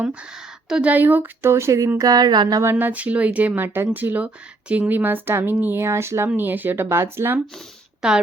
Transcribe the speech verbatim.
তো যাই হোক, তো সেদিনকার রান্নাবান্না ছিল এই যে মাটন ছিল, চিংড়ি মাছটা আমি নিয়ে আসলাম, নিয়ে এসে ওটা বাজলাম, তার